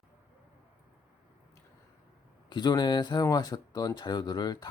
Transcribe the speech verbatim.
기존에 사용하셨던 자료들을 다